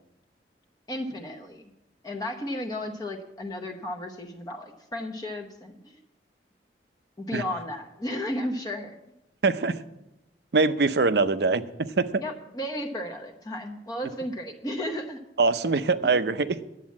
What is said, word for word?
infinitely. And that can even go into like another conversation about like friendships and beyond that, like I'm sure. Maybe for another day. Yep, maybe for another time. Well, it's been great. Awesome. I agree.